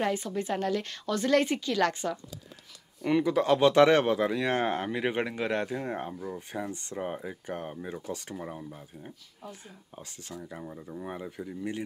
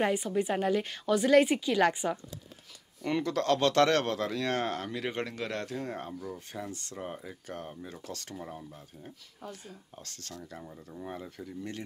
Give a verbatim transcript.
प्राय सबैजनाले हजुरलाई चाहिँ के लाग्छ उनको त अवतारै अवतार यहाँ हामी रेकर्डिङ गरिरहेको थियौँ हाम्रो फ्यान्स र एक मेरो कस्टमर आउनु भएको थियो अस्तिसँग काम गरेर उहाँलाई फेरि मिलिन